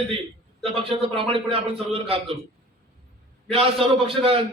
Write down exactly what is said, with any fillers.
त्या पक्षाचं प्रामाणिकपणे आपण सर्वजण काम करू. मी आज सर्व पक्ष